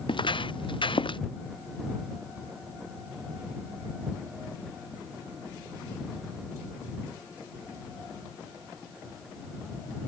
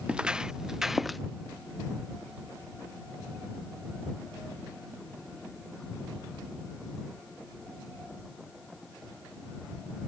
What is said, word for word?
(no speech)